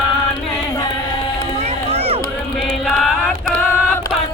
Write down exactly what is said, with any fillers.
है।